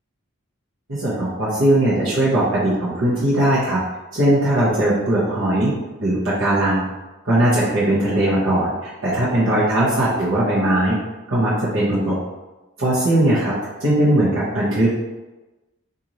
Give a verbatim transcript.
ในส่วนของฟอสซิลเนี่ยจะช่วยบอกอดีตของพื้นที่ได้ครับเช่นถ้าเราเจอเปลือกหอยหรือปะการังก็น่าจะเคยเป็นทะเลมาก่อนแต่ถ้าเป็นรอยเท้าสัตว์หรือว่าใบไม้ก็มักจะเป็นอุบฟอสซิลเนี่ยครับจึงเป็นเหมือนกับบันทึก